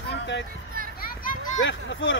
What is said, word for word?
Gang tijd. Weg, naar voren.